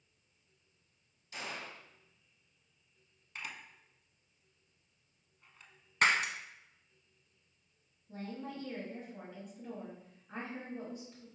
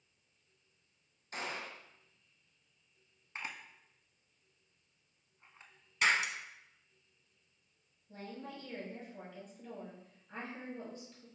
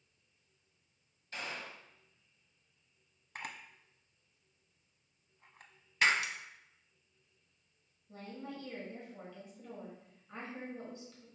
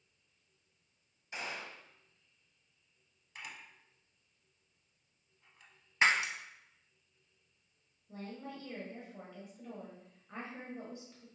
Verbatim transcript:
Laying my ear therefore against the door, I heard what was